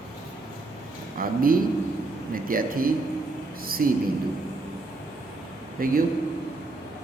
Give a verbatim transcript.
આ બી ને ત્યાંથી સી બિંદુ થઈ ગયું.